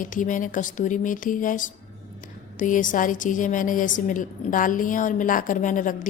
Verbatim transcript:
मेथी मैंने कस्तूरी मेथी गैस, तो ये सारी चीज़ें मैंने जैसे मिल डाल ली हैं और मिलाकर मैंने रख दी।